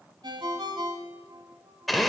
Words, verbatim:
(no speech)